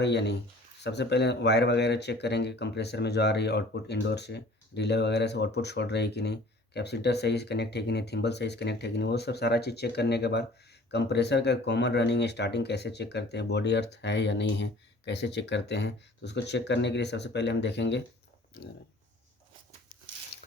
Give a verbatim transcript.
या नहीं। सबसे पहले वायर वगैरह चेक करेंगे, कंप्रेसर में जो आ रही है आउटपुट इंडोर से, रिले वगैरह से आउटपुट छोड़ रही है कि नहीं, कैपेसिटर सही से कनेक्ट है कि नहीं, थिम्बल सही से कनेक्ट है कि नहीं, वो सब सारा चीज़ चेक करने के बाद कंप्रेसर का कॉमन रनिंग स्टार्टिंग कैसे चेक करते हैं, बॉडी अर्थ है या नहीं है, कैसे चेक करते हैं। तो उसको चेक करने के लिए सबसे पहले हम देखेंगे